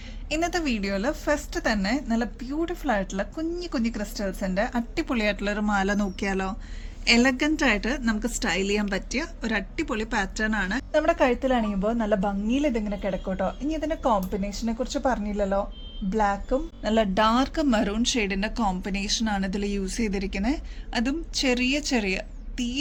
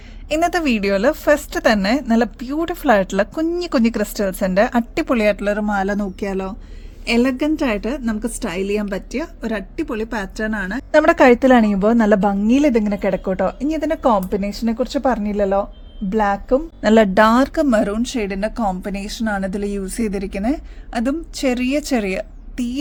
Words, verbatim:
ഇന്നത്തെ വീഡിയോയിൽ ഫസ്റ്റ് തന്നെ നല്ല ബ്യൂട്ടിഫുൾ ആയിട്ടുള്ള കുഞ്ഞു കുഞ്ഞു ക്രിസ്റ്റൽസിൻ്റെ അടിപൊളിയായിട്ടുള്ളൊരു മാല നോക്കിയാലോ. എലഗന്റ് ആയിട്ട് നമുക്ക് സ്റ്റൈൽ ചെയ്യാൻ പറ്റിയ ഒരു അടിപൊളി പാറ്റേൺ ആണ്. നമ്മുടെ കഴുത്തിലണിയുമ്പോൾ നല്ല ഭംഗിയിൽ ഇതിങ്ങനെ കിടക്കൂട്ടോ. ഇനി ഇതിന്റെ കോമ്പിനേഷനെ കുറിച്ച് പറഞ്ഞില്ലല്ലോ. ബ്ലാക്കും നല്ല ഡാർക്ക് മെറൂൺ ഷെയ്ഡിന്റെ കോമ്പിനേഷൻ ആണ് ഇതിൽ യൂസ് ചെയ്തിരിക്കുന്നത്. അതും ചെറിയ ചെറിയ